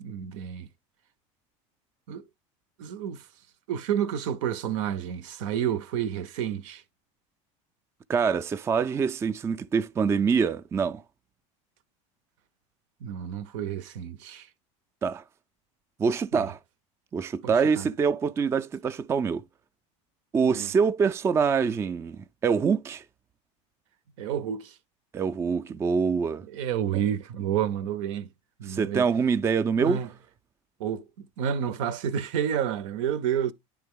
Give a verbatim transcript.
Bem, o, o filme que o seu personagem saiu foi recente? Cara, você fala de recente, sendo que teve pandemia? Não. Não, não foi recente. Tá. Vou Bom, chutar. Vou pode chutar e você chutar. tem a oportunidade de tentar chutar o meu. O É, seu personagem é o Hulk? é o Hulk. É o Hulk, boa. É o Hulk. Boa, mandou bem. Você Mandou tem bem. alguma ideia do meu? Ah, ou, mano, não faço ideia, mano. Meu Deus.